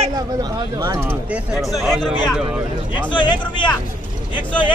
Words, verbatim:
एक सौ एक रुपया एक सौ